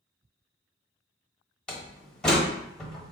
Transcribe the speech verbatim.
(no speech)